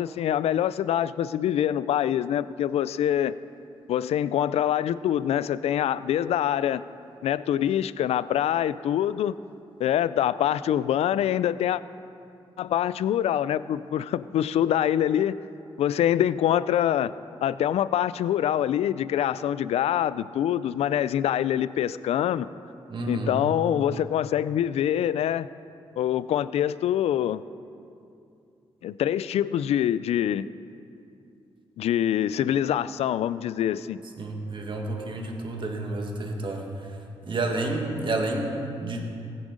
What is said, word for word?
Assim, a melhor cidade para se viver no país, né? Porque você, você encontra lá de tudo, né? Você tem a, desde a área, né, turística, na praia e tudo, é, a parte urbana, e ainda tem a, a parte rural, né? Para o sul da ilha ali, você ainda encontra até uma parte rural ali, de criação de gado, tudo, os manezinhos da ilha ali pescando. Uhum. Então, você consegue viver, né, o contexto... Três tipos de, de, de civilização, vamos dizer assim. Sim, viver um pouquinho de tudo ali no mesmo território. E além, e além de